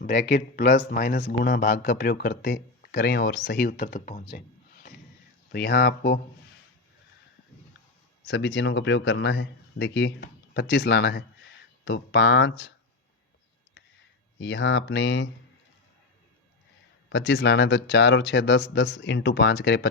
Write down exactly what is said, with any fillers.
Bracket plus minus गुणा भाग का प्रयोग करते करें और सही उत्तर तक पहुँचें। तो यहाँ आपको सभी चिन्हों का प्रयोग करना है। देखिए पच्चीस लाना है तो पाँच, यहाँ आपने पच्चीस लाना है तो चार और छः दस, दस इंटू पाँच करे